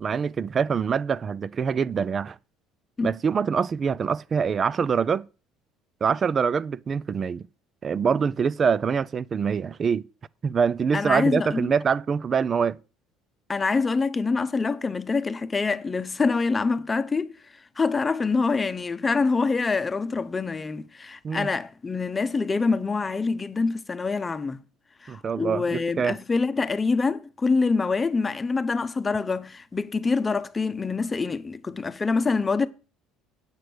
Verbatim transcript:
مع انك انت خايفه من الماده فهتذاكريها جدا يعني. بس يوم ما تنقصي فيها هتنقصي فيها ايه؟ عشر درجات. ال عشر درجات ب اتنين في المية. برضه انت لسه تمانية وتسعين في المية ايه. فانت لسه انا معاكي عايزه تلاتة في المية تلعبي فيهم في باقي المواد. انا عايزه اقول لك ان انا اصلا لو كملت لك الحكايه للثانويه العامه بتاعتي هتعرف ان هو يعني فعلا هو هي اراده ربنا يعني. مم. انا من الناس اللي جايبه مجموع عالي جدا في الثانويه العامه، ما شاء الله، جبت كام؟ ومقفله تقريبا كل المواد، مع ان ماده ناقصه درجه بالكتير درجتين. من الناس يعني كنت مقفله مثلا المواد